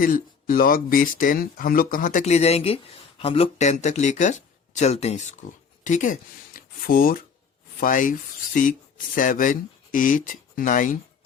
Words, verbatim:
Log base ten हम लोग कहाँ तक ले जाएंगे, हम लोग टेन तक लेकर चलते हैं इसको, ठीक है। Four, five, six, seven, eight, nine,